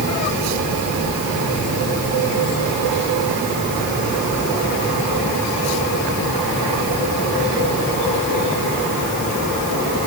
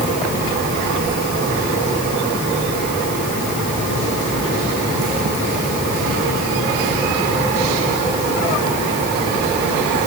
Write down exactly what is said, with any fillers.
(no speech)